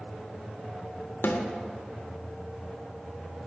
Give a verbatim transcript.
(no speech)